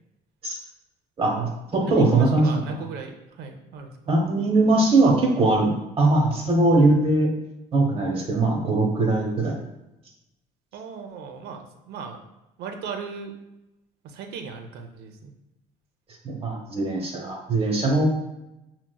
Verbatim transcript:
あ、トップローそんランニングマシンな感じ。は何個ぐらい、はい、あるんですか？ランニングマシンは結構ある。あ、まあ、それも言うて多くないですけど、まあ、ご、ろくだいくらい。ああ、まあ、まあ、割とある、まあ最低限ある感じですね。ですね。まあ、自転車が、自転車も